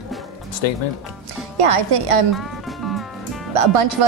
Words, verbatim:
statement? Yeah, I think um, a bunch of